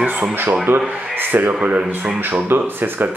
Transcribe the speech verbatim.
sunmuş olduğu stereo hoparlörünün sunmuş olduğu ses kalitesi